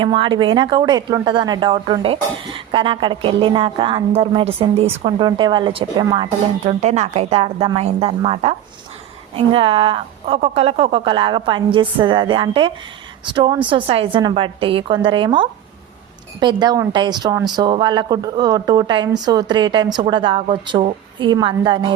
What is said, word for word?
మేము ఆడి పోయినాక కూడా ఎట్లుంటుందో అనే డౌట్ ఉండే, కానీ అక్కడికి వెళ్ళినాక అందరు మెడిసిన్ తీసుకుంటుంటే వాళ్ళు చెప్పే మాటలు వింటుంటే నాకైతే అర్థమైంది అనమాట. ఇంకా ఒక్కొక్కరికి ఒక్కొక్కలాగా పనిచేస్తుంది అది, అంటే స్టోన్స్ సైజుని బట్టి. కొందరేమో పెద్దగా ఉంటాయి స్టోన్స్, వాళ్ళకు టూ టైమ్స్ త్రీ టైమ్స్ కూడా తాగొచ్చు ఈ మందు అనేది.